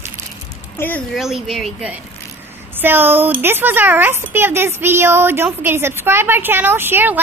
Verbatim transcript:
This is really very good. So this was our recipe of this video. Don't forget to subscribe our channel, share, like.